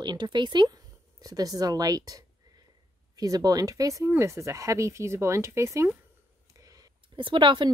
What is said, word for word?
Interfacing. So this is a light fusible interfacing. This is a heavy fusible interfacing. This would often